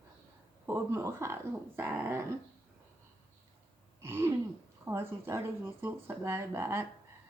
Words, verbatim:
พูดหมูขาสงสารขอสุเจ้าได้มีสุขสบายบ้าน